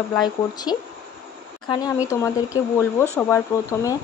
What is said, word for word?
Apply করছি। এখানে আমি তোমাদেরকে বলবো সবার প্রথমে